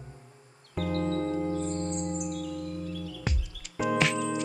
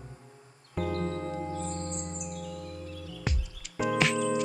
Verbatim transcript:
(no speech)